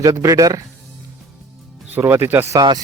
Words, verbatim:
Jat breeder सुरुवातीच्या सहा